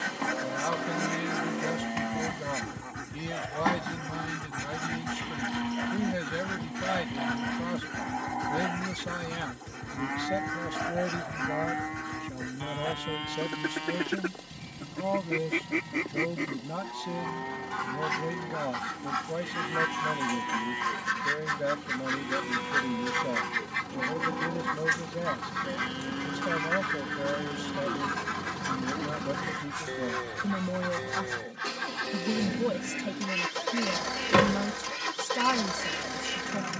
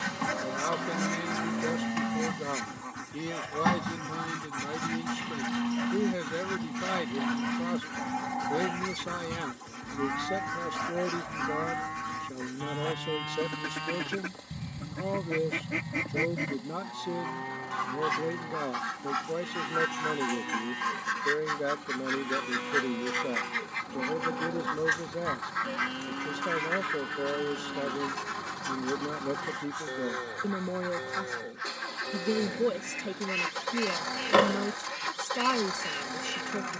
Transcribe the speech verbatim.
For how can a man be just before God? He is wise in mind and mighty in strength. Who has ever defied him and prospered? Blameless I am. You accept prosperity from God. Shall you not also accept misfortune? In all this, Job did not sin nor blame God. Take twice as much money with you, carrying back the money that will put in your sack. Jehovah did as Moses asked. At this time also Pharaoh was stubborn and would not let the people go. Immemorial customs. Her very voice taking on a clear, remote, starry sound as she talked